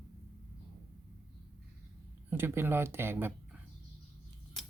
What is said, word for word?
มันจะเป็นรอยแตกแบบ